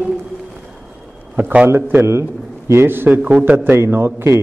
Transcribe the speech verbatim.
அக்காலத்தில் இயேசு கூட்டத்தை நோக்கி,